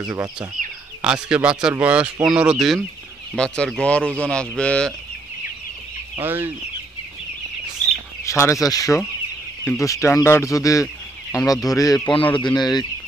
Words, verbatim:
বাচ্চা আজকে বাচ্চার বয়স পনেরো দিন বাচ্চার গড় ওজন আসবে ওই সাড়ে চারশো কিন্তু স্ট্যান্ডার্ড যদি আমরা ধরি এই পনেরো দিনে এই